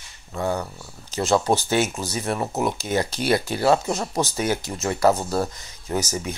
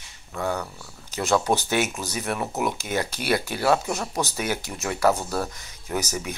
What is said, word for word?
né, que eu já postei, inclusive eu não coloquei aqui aquele lá, porque eu já postei aqui o de oitavo dan que eu recebi